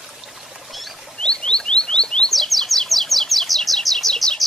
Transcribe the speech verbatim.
(no speech)